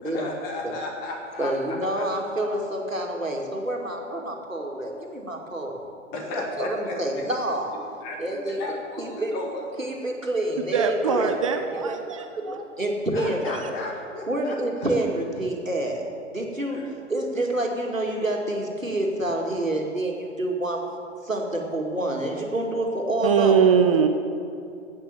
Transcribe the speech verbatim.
So you know I'm feeling some kind of way. So where my where my pole at? Give me my pole. So let me say no. Keep it keep it clean. That part, that part. Integrity. Where the integrity at? Did you? It's just like, you know, you got these kids out here, and then you do one something for one, and you're gonna do it for all of them.